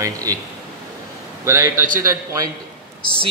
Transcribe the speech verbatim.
point A. When I touch it at point C,